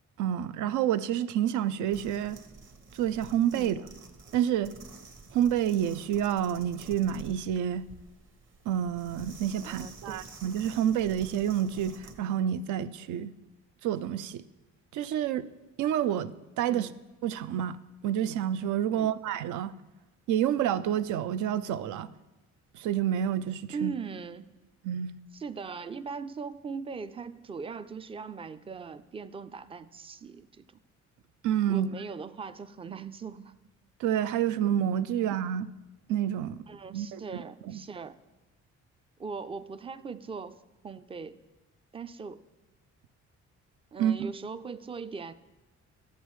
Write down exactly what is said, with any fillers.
嗯，然后我其实挺想学一学做一下烘焙的，但是烘焙也需要你去买一些呃那些盘子，嗯，就是烘焙的一些用具，然后你再去做东西。就是因为我待的时间不长嘛，我就想说，如果我买了，也用不了多久，我就要走了，所以就没有就是去。嗯，嗯，是的，一般做烘焙，它主要就是要买一个电动打蛋器这种，如果嗯，没有的话就很难做了。对，还有什么模具啊那种。嗯，是是，我我不太会做烘焙，但是嗯，有嗯，时候会做一点